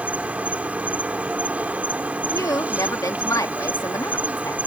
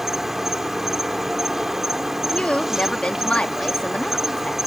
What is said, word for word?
You've never been to my place in the mountains, have